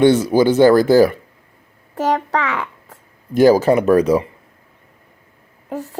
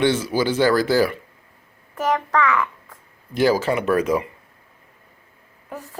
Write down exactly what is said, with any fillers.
What is, what is that right there? The bird. Yeah, what kind of bird though? It's